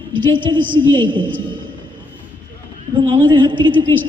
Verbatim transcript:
ডিটেলটা CBI করছে এবং আমাদের হাত থেকে তো কেস